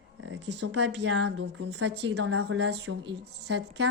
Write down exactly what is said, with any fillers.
euh, qui ne sont pas bien, donc une fatigue dans la relation. Il, ça